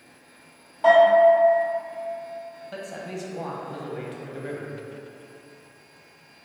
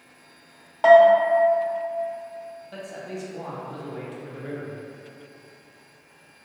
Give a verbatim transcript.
Let's at least walk a little way toward the river.